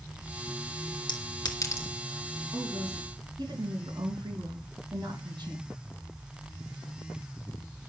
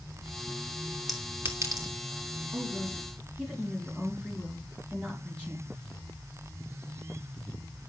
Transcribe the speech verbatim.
Oh, Rhoda, give it me of your own free will, and not from chance.